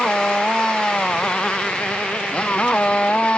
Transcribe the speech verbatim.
(no speech)